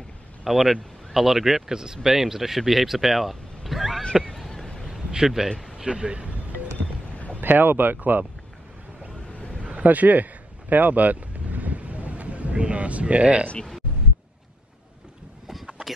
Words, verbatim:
I wanted a lot of grip because it's beams and it should be heaps of power. Should be. Should be. Powerboat Club. That's you. Powerboat. Real nice. Real yeah. Fancy.